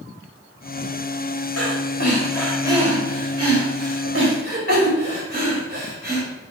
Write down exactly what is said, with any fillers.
(no speech)